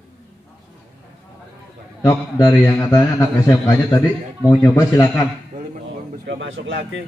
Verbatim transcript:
Dok, dari yang katanya anak S M K-nya tadi mau nyoba silakan. Gak masuk lagi.